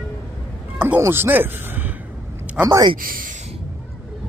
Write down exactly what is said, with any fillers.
I'm going with sniff. I might,